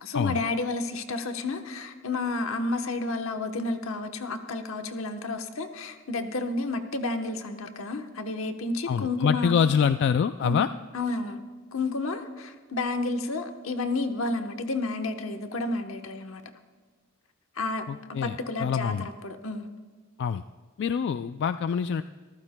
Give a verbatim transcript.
So, మా అవును. Daddy వాళ్ళ సిస్టర్సొచ్చినా, మా అమ్మ సైడ్ వాళ్ళ వదినలు కావచ్చు, అక్కలు కావచ్చు వీళ్ళందరూ వస్తే దగ్గరుండి మట్టి బ్యాంగిల్స్ అంటారు కదా! అవి వేపించి అవును. కుంకుమ మట్టి గాజులంటారు అవా? హ్మ్. అవునవును. కుంకుమ, బ్యాంగిల్స్ ఇవన్నీ ఇవ్వాలనమాట. ఇది మ్యాండేటరీ. ఇది కూడా మ్యాండేటరీ అనమాట. ఆ ఓకే. పర్టిక్యులర్ చాలా బావుంది. జాతరప్పుడు. హ్మ్. అవును. మీరు బాగా గమనించినట్